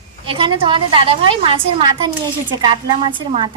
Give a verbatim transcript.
এখানে তোমাদের দাদা ভাই মাছের মাথা নিয়ে এসেছে, কাতলা মাছের মাথা।